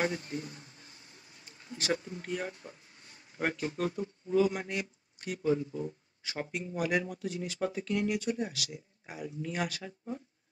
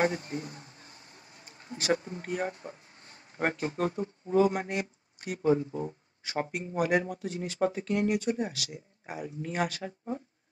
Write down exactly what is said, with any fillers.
আগের দিন এইসব তুমি আর এবার কেউ কেউ তো পুরো মানে কি বলবো শপিং মলের মতো জিনিসপত্র কিনে নিয়ে চলে আসে, আর নিয়ে আসার পর